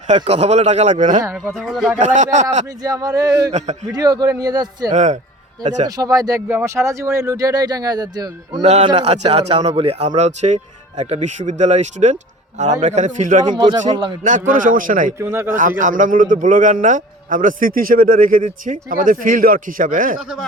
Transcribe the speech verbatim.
কথা বলে টাকা লাগবে না? হ্যাঁ কথা বলে টাকা লাগবে। আর আপনি যে আমারে ভিডিও করে নিয়ে যাচ্ছেন, হ্যাঁ আচ্ছা সবাই দেখবে, আমার সারা জীবন এই লুটিয়াটাই টাঙ্গায় যেতে হবে না না। আচ্ছা আচ্ছা আমরা বলি, আমরা হচ্ছে একটা বিশ্ববিদ্যালয়ের স্টুডেন্ট আর আমরা এখানে ফিল্ড ওয়ার্কিং করছি না, কোনো সমস্যা নাই। আমরা মূলত ব্লগার না, আমরা স্মৃতি হিসেবে এটা রেখে দিচ্ছি আমাদের ফিল্ড ওয়ার্ক হিসাবে। হ্যাঁ